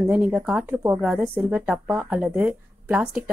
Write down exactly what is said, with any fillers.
வந்து நீங்கள் காற்று போகாத சில்வர் டப்பா அல்லது பிளாஸ்டிக்